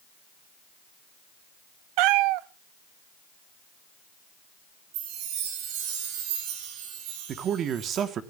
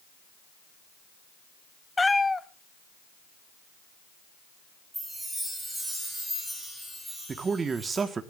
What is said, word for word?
The courtiers suffered.